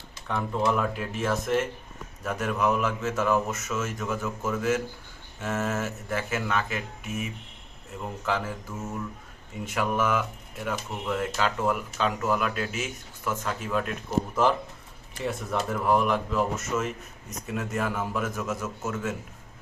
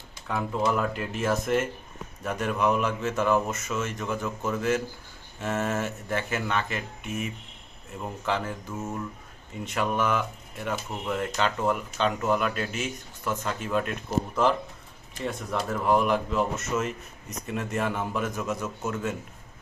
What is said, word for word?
কান্টোওয়ালা teddy আছে, যাদের ভালো লাগবে তারা অবশ্যই যোগাযোগ করবেন। দেখেন নাকের টিপ এবং কানের দুল, ইনশাল্লাহ এরা খুব কাটোয়ালা কান্টোওয়ালা টেডি সাকিবাটের কবুতর, ঠিক আছে। যাদের ভালো লাগবে অবশ্যই স্ক্রিনে দেওয়া নাম্বারে যোগাযোগ করবেন।